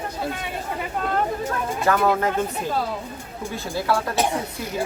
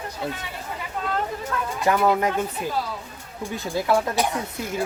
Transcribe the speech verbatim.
জামা অন্য একদম সেট, খুবই সুন্দর। কালারটা দেখছেন সি গ্রিন